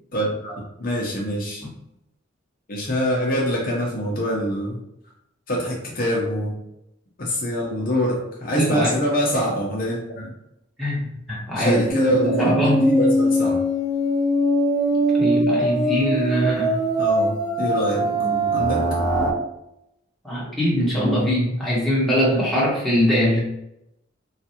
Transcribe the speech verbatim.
طيب ماشي ماشي. مش هجيب لك انا في موضوع ال- فتح الكتاب و... بس يلا دورك، عايز بقى اسئله بقى صعبه ولا إيه؟ عايز عشان كده أسئلة كل صعبة. دي اسئله صعبه. طيب عايزين آه، اه ايه رايك عندك؟ أكيد إن شاء الله فيه. عايزين بلد بحرف الدال.